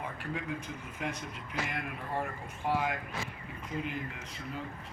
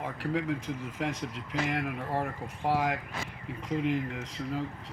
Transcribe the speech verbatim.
Our commitment to the defense of Japan under Article five, including the